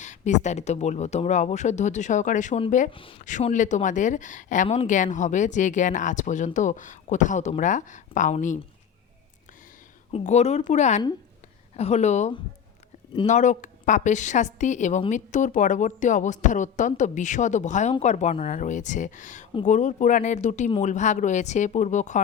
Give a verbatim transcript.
বিস্তারিত বলবো। তোমরা অবশ্যই ধৈর্য সহকারে শুনবে, শুনলে তোমাদের এমন জ্ঞান হবে যে জ্ঞান আজ পর্যন্ত কোথাও তোমরা পাওনি। গরুড় পুরাণ হলো নরক পাপের শাস্তি এবং মৃত্যুর পরবর্তী অবস্থার অত্যন্ত বিশদ ও ভয়ঙ্কর বর্ণনা রয়েছে। গরুড় পুরাণের দুটি মূল ভাগ রয়েছে, পূর্বখণ্ড